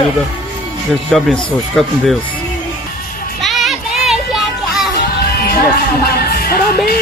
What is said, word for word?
Deus te abençoe. Fica com Deus. Parabéns, Parabéns.